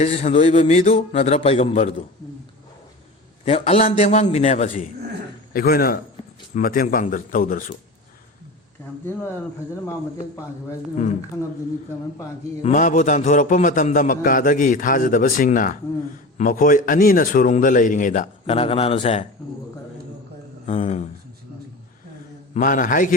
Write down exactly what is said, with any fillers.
ꯁꯟꯗꯣꯛꯏꯕ ꯃꯤꯗꯨ ꯅꯠꯇ꯭ꯔ ꯄꯥꯏꯒꯝꯕꯔꯗꯨ ꯑꯜꯂꯥꯟ ꯇꯦꯡ ꯄꯥꯡꯕꯤꯅꯦꯕ ꯁꯤ ꯑꯩꯈꯣꯏꯅ ꯃꯇꯦꯡ ꯄꯥꯡꯗ ꯇꯧꯗ꯭ꯔꯁꯨ ꯃꯥꯕꯨ ꯇꯥꯟꯊꯣꯔꯛꯄ ꯃꯇꯝꯗ ꯃꯛꯀꯥꯗꯒꯤ ꯊꯥꯖꯗꯕꯁꯤꯡꯅ ꯃꯈꯣꯏ ꯑꯅꯤꯅ ꯁꯨꯔꯨꯡꯗ ꯂꯩꯔꯤꯉꯩꯗ ꯀꯅꯥ ꯀꯅꯥꯅꯣ ꯁꯦ ꯃꯥꯅ ꯍꯥꯏꯈꯤ